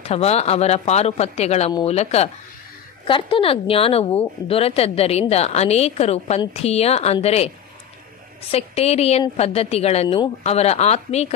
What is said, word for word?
ಅಥವಾ ಅವರ ಪಾರುಪತ್ಯಗಳ ಮೂಲಕ ಕರ್ತನ ಜ್ಞಾನವು ದೊರೆತದ್ದರಿಂದ ಅನೇಕರು ಪಂಥೀಯ ಅಂದರೆ ಸೆಕ್ಟೇರಿಯನ್ ಪದ್ಧತಿಗಳನ್ನು ಅವರ ಆತ್ಮೀಕ